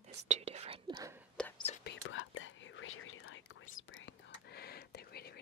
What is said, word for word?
There's two different types of people out there who really, really like whispering, or they really, really